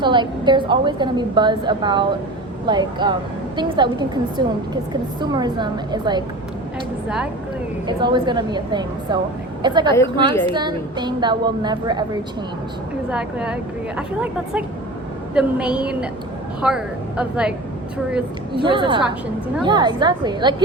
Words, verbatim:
So like there's always going to be buzz about like um, things that we can consume, because consumerism is like exactly it's always going to be a thing. So it's like a agree, constant thing that will never ever change. Exactly, I agree. I feel like that's like the main part of like tourist tourist yeah. attractions, you know? Yeah, exactly. Like